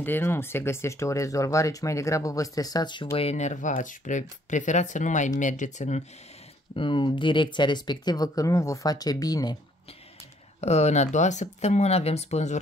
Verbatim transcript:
de nu se găsește o rezolvare, ci mai degrabă vă stresați și vă enervați și pre preferați să nu mai mergeți în, în direcția respectivă, că nu vă face bine. În a doua săptămână avem spânzură